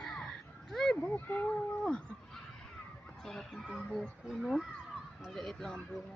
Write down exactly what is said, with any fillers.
Ay, buko. Sarap ng buko, no? Maliit lang ang bunga.